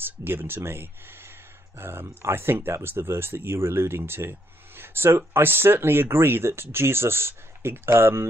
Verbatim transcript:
given to me. Um, I think that was the verse that you were alluding to. So I certainly agree that Jesus um,